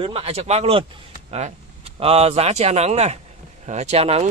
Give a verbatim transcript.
Khuyến mại cho các bác luôn. Đấy. À, giá che nắng này, à, che nắng